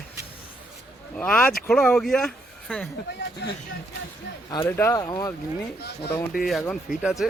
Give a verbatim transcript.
आज খোড়া हो गया আর এটা আমার গিনি মোটামুটি এখন ফিট আছে।